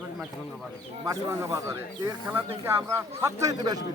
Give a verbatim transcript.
মাটিভাঙ্গা বাজারে। মাটিভাঙ্গা বাজারে এই খেলা থেকে আমরা সবচেয়ে বেশি